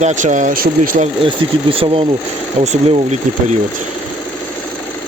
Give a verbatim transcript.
Задача, щоб не йшла стільки до салону, а особливо в літній період.